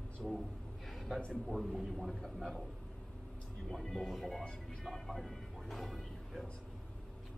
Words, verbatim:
So that's important when you want to cut metal. You want lower velocities, not higher, before you overheat your kits.